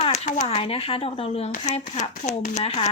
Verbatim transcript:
ถวายนะคะดอกดาวเรืองให้พระพรหมนะคะ